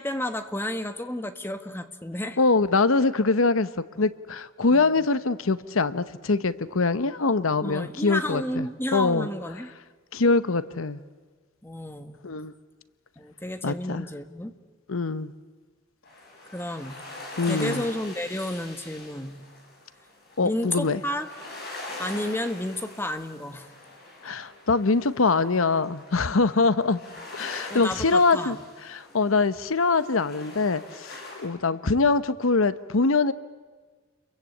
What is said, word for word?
때마다 고양이가 조금 더 귀여울 것 같은데. 어, 나도 그렇게 생각했어. 근데 고양이 소리 좀 귀엽지 않아? 재채기할 때 고양이 형 나오면 어, 귀여울 것 같아. 이랑 하는 거네. 귀여울 것 같아. 어, 음. 되게 재밌는 질문. 음. 그럼 대대손손 음. 내려오는 질문. 어, 민초파 궁금해. 아니면 민초파 아닌 거. 나 민초파 아니야. 근데 막 싫어하진, 어, 난 싫어하진 않은데, 어, 난 그냥 초콜릿 본연의